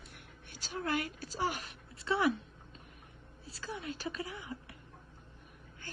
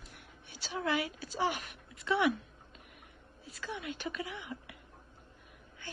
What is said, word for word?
It's alright. It's off. It's gone. It's gone. I took it out. I